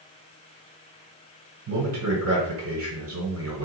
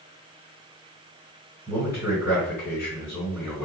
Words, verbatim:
Momentary gratification is only a